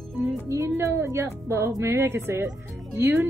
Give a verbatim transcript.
You, you know, yeah, well, maybe I could say it. You